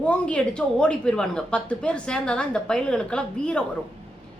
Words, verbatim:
ஓங்கி அடிச்சா ஓடி போயிருவானுங்க. பத்து பேர் சேர்ந்தாதான் இந்த பயல்களுக்கெல்லாம் வீரம் வரும்.